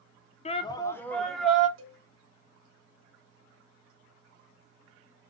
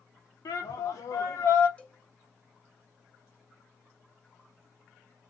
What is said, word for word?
Get the spirit!